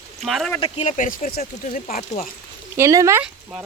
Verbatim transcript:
மரவட்டை கீழே பெருசு பெருசாக துட்டுது பார்த்து வா. என்னதுமா?